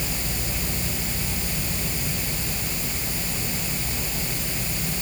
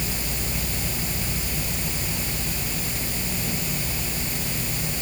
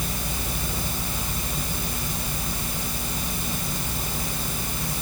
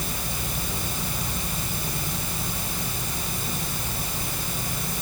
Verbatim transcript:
(no speech)